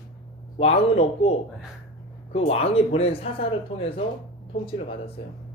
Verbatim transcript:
왕은 없고 네. 그 왕이 보낸 사사를 통해서 통치를 받았어요.